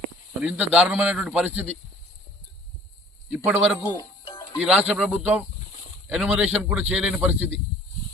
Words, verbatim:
మరి ఇంత దారుణమైనటువంటి పరిస్థితి. ఇప్పటి వరకు ఈ రాష్ట్ర ప్రభుత్వం ఎన్యూమరేషన్ కూడా చేయలేని పరిస్థితి.